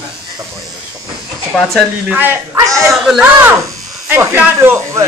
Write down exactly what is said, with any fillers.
Sepatsa lilit. Ay, ay, ay, ay,